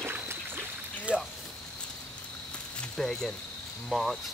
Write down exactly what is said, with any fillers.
Yeah. Begging monster.